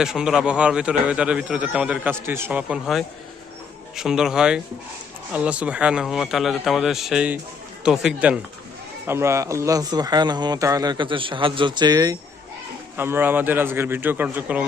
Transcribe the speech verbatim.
সুন্দর আবহাওয়ার ভিতরে ওয়েদারের ভিতরে যাতে আমাদের কাজটি সমাপন হয়, সুন্দর হয়, আল্লাহ সুবহানাহু ওয়া তাআলা যাতে আমাদের সেই তৌফিক দেন। আমরা আল্লাহ সুবহানাহু ওয়া তাআলার কাছে সাহায্য চেয়েই আমরা আমাদের আজকের ভিডিও কার্যক্রম